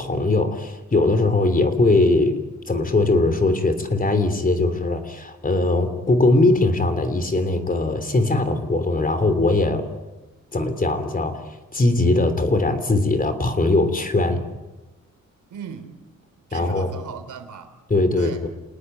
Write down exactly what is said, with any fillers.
朋友，有的时候也会怎么说，就是说去参加一些就是呃 Google Meeting 上的一些那个线下的活动，然后我也怎么讲叫积极的拓展自己的朋友圈，嗯，这然后是个很好的办法。对对对，对，